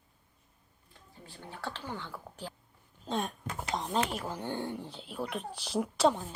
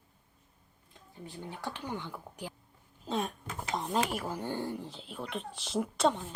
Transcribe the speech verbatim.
잠시만요. 카톡만 하고 올게요. 네, 그 다음에 이거는 이제 이것도 진짜 많아요.